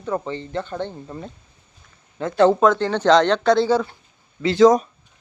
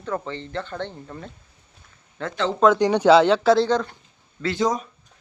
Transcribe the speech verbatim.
મિત્રો પછી દેખાડાય ને તમને નચતા ઉપડતી નથી. આ એક કારીગર, બીજો